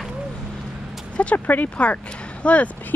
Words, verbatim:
Such a pretty park. Look at this